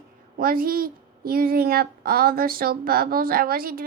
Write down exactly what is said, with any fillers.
Was he using up all the soap bubbles, or was he doing